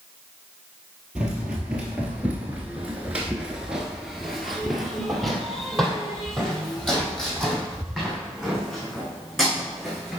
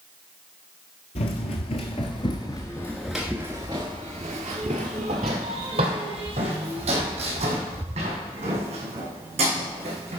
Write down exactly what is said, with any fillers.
(no speech)